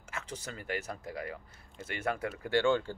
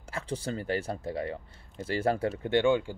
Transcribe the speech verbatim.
딱 좋습니다. 이 상태가요. 그래서 이 상태로 그대로 이렇게